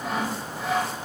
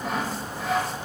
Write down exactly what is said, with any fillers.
(no speech)